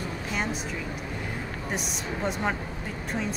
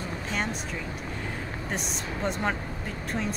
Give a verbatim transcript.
Pan Street. This was one between